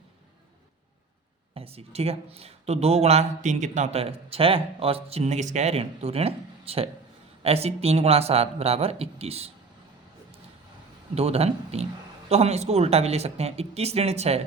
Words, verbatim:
ऐसी, ठीक है। तो दो गुणा तीन कितना होता है, छः, और चिन्ह किसका है, ऋण, तो ऋण छः। ऐसी तीन गुणा सात बराबर इक्कीस, दो धन तीन। तो हम इसको उल्टा भी ले सकते हैं, इक्कीस ऋण छः